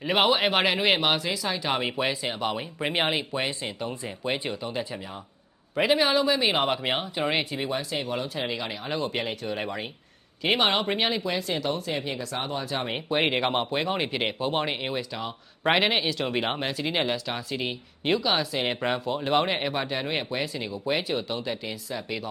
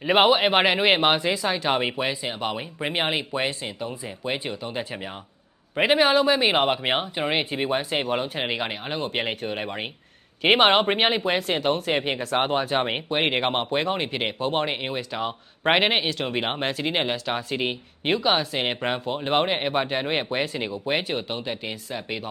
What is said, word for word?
လီဗာပူးအေဗာတန်တို့ရဲ့မာဆေးဆိုင်ဒါဘီပွဲစဉ်အပါဝင်ပရီးမီးယားလိပွဲစဉ်သုံးဆယ်ပွဲကြိုသုံးသက်ချက်များပရိသတ်များလုံးပဲမင်္ဂလာပါခင်ဗျာကျွန်တော်တို့ရဲ့ ဂျီ ဘီ ဝမ် ဘောလုံး channel လေးကနေအားလုံးကိုပြန်လည်ကြိုဆိုလိုက်ပါရစေဒီနေ့မှာတော့ပရီးမီးယားလိပွဲစဉ်သုံးဆယ်ဖြင့်ကစားသွားကြမယ်ပွဲတွေကမှပွဲကောင်းတွေဖြစ်တဲ့ဘုံပေါင်းနဲ့ Ipswich Town, Brighton နဲ့ Aston Villa, Man City နဲ့ Leicester City, Newcastle နဲ့ Brentford, လီဗာပူးနဲ့ Everton တို့ရဲ့ပွဲစဉ်တွေကိုပွဲကြိုသုံးသက်တင်ဆက်ပေး